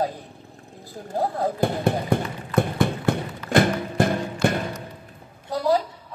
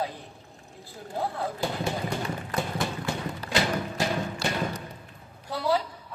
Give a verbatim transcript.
Il suo nuovo autodidatta.